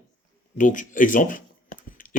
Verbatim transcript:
Donc, exemple,